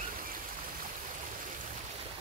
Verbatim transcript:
(no speech)